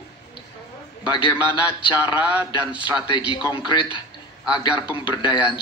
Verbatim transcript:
bagaimana cara dan strategi konkret agar pemberdayaan